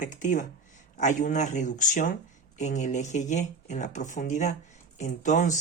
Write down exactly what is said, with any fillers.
perspectiva. Hay una reducción en el eje Y, en la profundidad. Entonces,